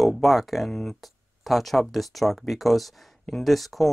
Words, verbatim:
go back and touch up this track, because in this corner